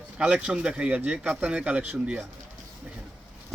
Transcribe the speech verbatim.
collection দেখাইয়া যে কাতানের collection দিয়া দেখেন